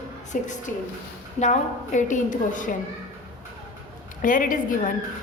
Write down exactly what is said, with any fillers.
sixteen. Now eighteenth question. Here it is given